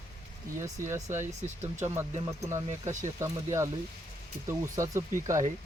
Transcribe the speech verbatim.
S S I सिस्टमच्या माध्यमातून आम्ही एका शेतामध्ये आलोय. तिथं ऊसाचं पीक आहे.